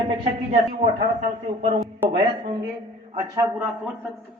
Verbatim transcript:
अपेक्षा की जाती है वो अठारह साल से ऊपर वयस्क होंगे, अच्छा बुरा सोच